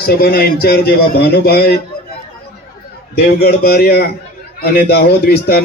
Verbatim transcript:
સભાના ઇન્ચાર્જ એવા ભાનુભાઈ દેવગઢ બારિયા અને દાહોદ વિસ્તાર